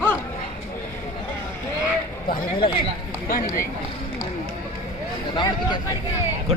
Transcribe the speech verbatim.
कुठं